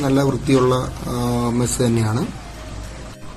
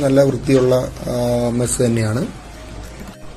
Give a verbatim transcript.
നല്ല വൃത്തിയുള്ള മെസ്സ് തന്നെയാണ്.